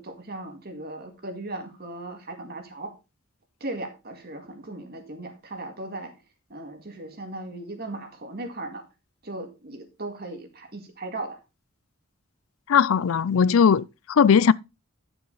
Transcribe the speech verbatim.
走向这个歌剧院和海港大桥，这两个是很著名的景点，它俩都在嗯、呃，就是相当于一个码头那块呢，就一个都可以拍一起拍照的。太好了，我就特别想